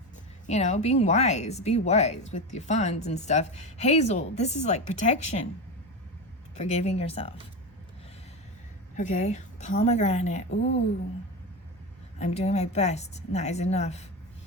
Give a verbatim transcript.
You know, being wise, be wise with your funds and stuff. Hazel, this is like protection. Forgiving yourself. Okay, pomegranate. Ooh, I'm doing my best, and that is enough.